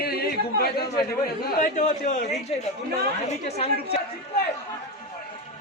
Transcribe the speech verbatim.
घुमकायचं त्यो त्यो सांग